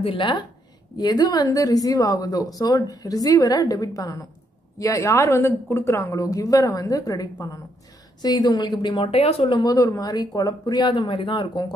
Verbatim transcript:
அதில் எது வந்து ரிசீவ் ஆகுதோ ஸோ ரிசீவரை டெபிட் பண்ணணும், யார் வந்து கொடுக்குறாங்களோ கிவ்வரை வந்து கிரெடிட் பண்ணணும். ஸோ இது உங்களுக்கு இப்படி மொட்டையாக சொல்லும் போது ஒரு மாதிரி கொலை புரியாத மாதிரி தான் இருக்கும்.